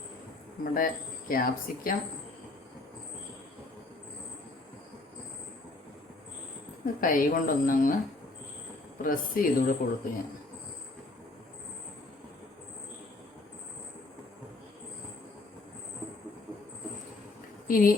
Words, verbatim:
നമ്മുടെ ക്യാപ്സിക്കം കൈ കൊണ്ടൊന്നങ്ങ് പ്രസ് ചെയ്തുകൂടെ കൊടുത്തു ഞാൻ. ഇനി